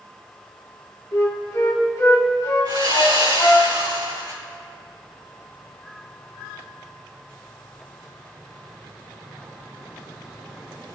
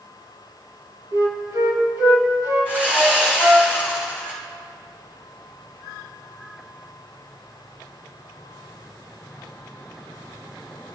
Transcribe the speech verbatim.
(no speech)